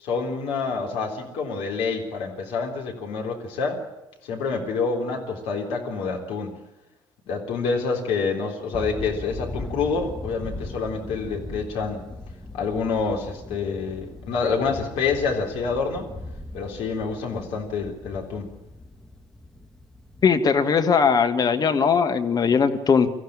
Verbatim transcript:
son una, o sea, así como de ley, para empezar antes de comer lo que sea, siempre me pido una tostadita como de atún. De atún de esas que, no, o sea, de que es, es atún crudo, obviamente solamente le, le echan algunos, este, una, algunas especias así de adorno, pero sí, me gustan bastante el, el atún. Sí, te refieres al medallón, ¿no? El medallón de atún.